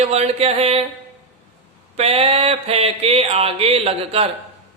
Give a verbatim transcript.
वर्ण क्या है? पे फे के आगे लगकर